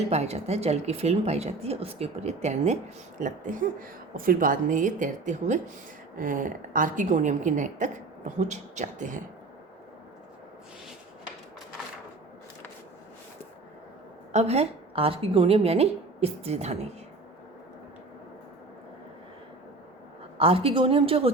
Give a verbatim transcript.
पाया जाता है, जल की फिल्म पाई जाती है, उसके ऊपर ये तैरने लगते हैं और फिर बाद में ये तैरते हुए आर्किगोनियम की नेक तक पहुंच जाते हैं। अब है आर्किगोनियम यानी स्त्रीधानी। आर्किगोनियम जो